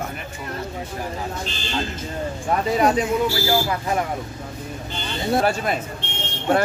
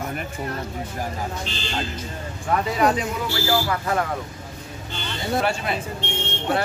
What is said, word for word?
छोड़ना राधे राधे बोलो भैया, माथा लगा लो।